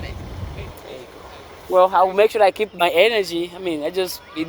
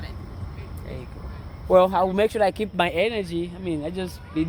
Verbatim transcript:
There you go. Well, I will make sure I keep my energy. I mean, I just be